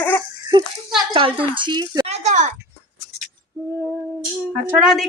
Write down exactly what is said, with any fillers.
চাল তুলছি। আচ্ছা